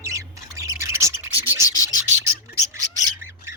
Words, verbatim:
(no speech)